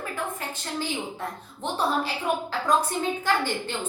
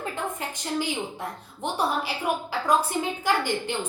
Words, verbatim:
bit of fraction में ही होता है, वो तो हम अप्रोक्सीमेट कर देते हैं